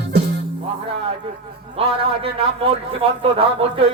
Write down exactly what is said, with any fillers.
মহারাজ মহারাজের নাম মোর সীমন্ত ধাম